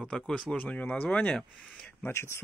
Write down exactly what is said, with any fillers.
Вот такое сложное у него название. Значит,